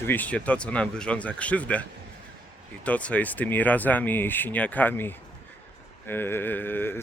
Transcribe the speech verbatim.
Oczywiście to, co nam wyrządza krzywdę i to, co jest z tymi razami, siniakami, yy,